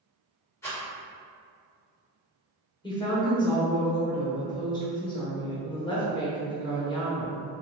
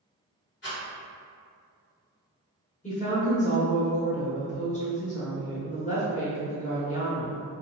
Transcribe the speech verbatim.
He found Gonzalo of Cordova posed with his army on the left bank of the Gargano.